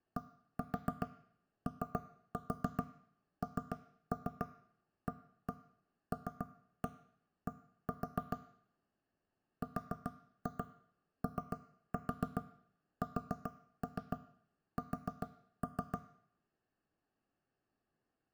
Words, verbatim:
(no speech)